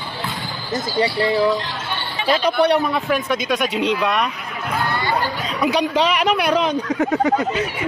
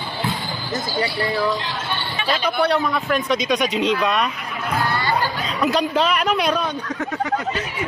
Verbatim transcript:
Yan si Tia Cleo. Ito po yung mga friends ko dito sa Geneva. Ang ganda! Ano meron?